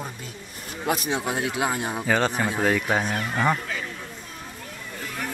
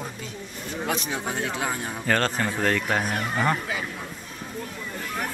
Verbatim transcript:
Lacinak az egyik lányának. Ja, Lacinak az egyik lányának. Aha.